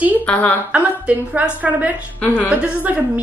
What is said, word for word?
crusty. Uh-huh. I'm a thin crust kind of bitch, mm-hmm. but this is like a